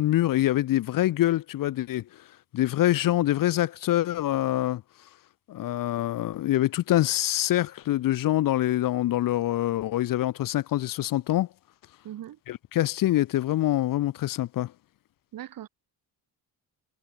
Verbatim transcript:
mur et il y avait des vraies gueules, tu vois, des, des vrais gens, des vrais acteurs. euh, euh, il y avait tout un cercle de gens dans les, dans, dans leur, euh, ils avaient entre cinquante et soixante ans. Mhm. Et le casting était vraiment, vraiment très sympa. D'accord.